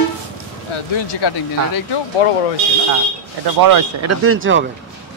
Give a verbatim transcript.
দুই ইঞ্চি কাটিং দিন, এটা একটু বড় বড় হয়েছে না? হ্যাঁ, এটা বড় হয়েছে, এটা দুই ইঞ্চি হবে।